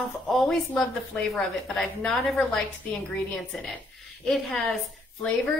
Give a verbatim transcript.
I've always loved the flavor of it, but I've not ever liked the ingredients in it. It has flavored